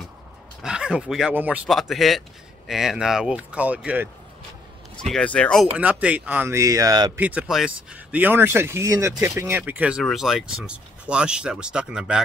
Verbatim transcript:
We got one more spot to hit, and uh, we'll call it good. See you guys there. Oh, an update on the uh, pizza place. The owner said he ended up tipping it because there was like some plush that was stuck in the back